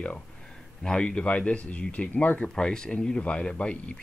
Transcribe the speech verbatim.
And how you divide this is you take market price and you divide it by E P